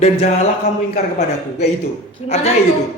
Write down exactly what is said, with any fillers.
Dan janganlah kamu ingkar kepadaku, kayak itu. Gimana artinya tuh? Gitu.